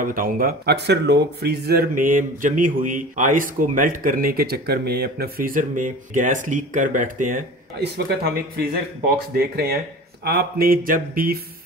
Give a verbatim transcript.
बताऊंगा। अक्सर लोग फ्रीजर में जमी हुई आइस को मेल्ट करने के चक्कर में अपने फ्रीजर में गैस लीक कर बैठते हैं। इस वक्त हम एक फ्रीजर बॉक्स देख रहे हैं। आपने जब भी